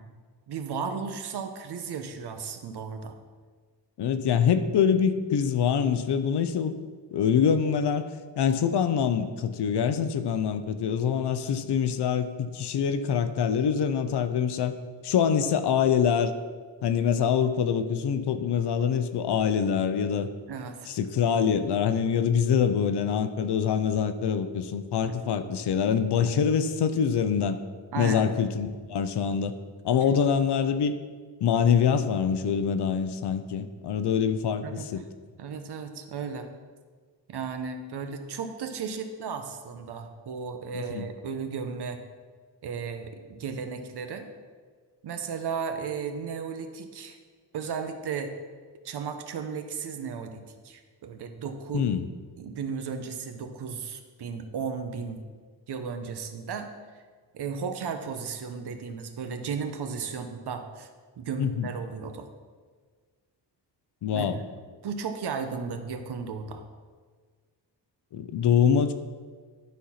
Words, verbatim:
Bir varoluşsal kriz yaşıyor aslında orada. Evet, yani hep böyle bir kriz varmış ve buna işte o ölü gömmeler yani çok anlam katıyor. Gerçekten çok anlam katıyor. O zamanlar süslemişler, bir kişileri, karakterleri üzerinden tariflemişler. Şu an ise aileler, hani mesela Avrupa'da bakıyorsun toplu mezarların hepsi bu aileler ya da Evet. işte kraliyetler, hani ya da bizde de böyle, hani Ankara'da özel mezarlıklara bakıyorsun, farklı farklı şeyler, hani başarı ve statü üzerinden mezar Aynen. kültürü var şu anda. Ama o dönemlerde bir maneviyat varmış ölüme dair sanki. Arada öyle bir fark Evet. hissettim. Evet, evet, öyle. Yani böyle çok da çeşitli aslında bu e, ölü gömme e, gelenekleri. Mesela e, Neolitik, özellikle çanak çömleksiz Neolitik, böyle doku Hmm. günümüz öncesi dokuz bin on bin yıl öncesinde e, Hocker pozisyonu dediğimiz böyle cenin pozisyonunda gömütler oluyordu. Ve Wow. bu çok yaygındı yakın doğuda. Doğuma